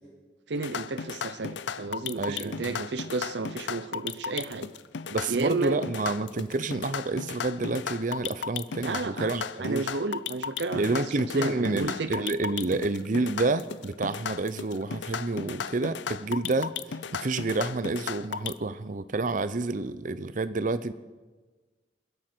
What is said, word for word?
فين الإنتاج في السرسجة؟ فاهم قصدي؟ ما فيش أيوه. إنتاج، ما فيش قصة، ما فيش مخرج، ما فيش أي حاجة. بس يا برضه إما لأ ما, ما تنكرش إن أحمد عز لغاية دلوقتي بيعمل أفلام لا وبتنجح لا وكلام أنا حقيقي. مش بقول أنا مش بتكلم عن يعني ده فلوس، ممكن زي يكون ما من بقول ال... فكرة. ال... ال... الجيل ده بتاع أحمد عز وأحمد حلمي وكده، الجيل ده مفيش غير أحمد عز ومحمود وكريم عبد العزيز ال- لغاية دلوقتي